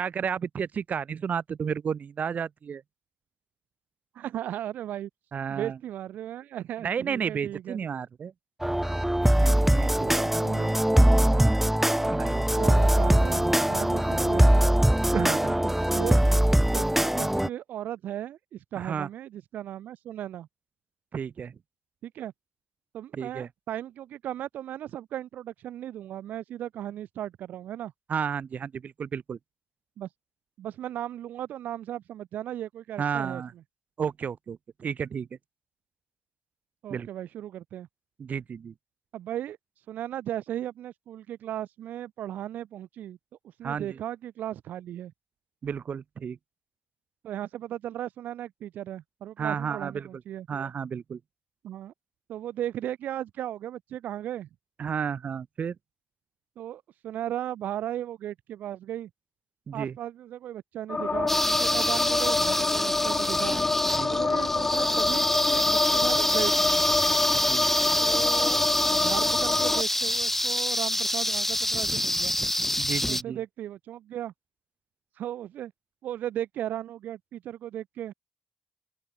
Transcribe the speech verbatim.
क्या करें, आप इतनी अच्छी कहानी सुनाते तो मेरे को नींद आ जाती है। अरे भाई, हाँ। बेइज्जती मार रहे हो हैं? नहीं नहीं ठीक नहीं, है ठीक बेइज्जती है। नहीं मार रहे। सुनाइए। एक औरत है इस कहानी हाँ। में जिसका नाम है सुनैना। ठीक है। ठीक है। तो ठीक मैं, है। टाइम क्योंकि कम है तो मैं ना सबका इंट्रोडक्शन नहीं दूंगा, मैं सीधा कहानी स्टार्ट कर रहा हूँ, है ना। हाँ हाँ जी, हाँ जी, बिल्कुल बिल्कुल। बस बस मैं नाम लूंगा तो नाम से आप समझ जाना ये कोई कैरेक्टर है हाँ। इसमें। ओके ओके ओके, ठीक है ठीक है। ओके बिल्कुल। भाई, शुरू करते हैं। जी जी जी। अब भाई, सुनैना जैसे ही अपने स्कूल की क्लास में पढ़ाने पहुंची तो उसने हाँ जी। देखा कि क्लास खाली है। बिल्कुल ठीक। तो यहाँ से पता चल रहा है सुनैना एक टीचर है और वो हाँ क्लास में हाँ हाँ, पढ़ाने बिल्कुल। पहुंची है। हाँ हाँ बिल्कुल। हाँ। तो वो देख रही है कि आज क्या हो गया, बच्चे कहाँ गए। हाँ हाँ, फिर। तो सुनहरा बाहर आई, वो गेट के पास गई। जी। आसपास भी उसे कोई बच्चा नहीं दिखा, पीछे मैदान में गई, वहाँ भी कोई बच्चा नहीं दिखा। तो वो ये सोच रही तभी एक बच्ची वहाँ दिख गई उसको। तो बाहर निकल के देखते हुए उसको राम प्रसाद वहाँ का चपरासी मिल गया। जी तो जी उसे जी। देखते ही वो चौंक गया। तो उसे वो उसे देख के हैरान हो गया, टीचर को देख के।